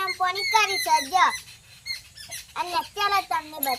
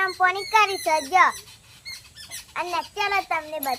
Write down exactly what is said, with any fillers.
pony કરી સજો અને ચાલો તમને બતાવું